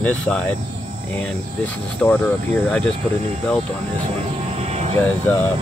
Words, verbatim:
this side, and this is the starter up here. I just put a new belt on this one because uh,